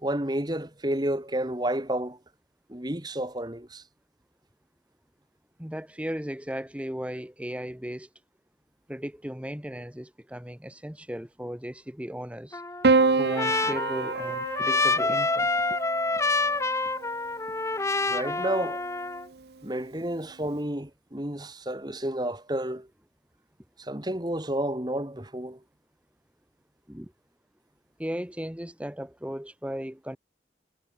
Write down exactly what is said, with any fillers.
One major failure can wipe out weeks of earnings. That fear is exactly why A I based predictive maintenance is becoming essential for J C B owners who want stable and predictable income. Right now, maintenance for me means servicing after something goes wrong, not before. A I changes that approach by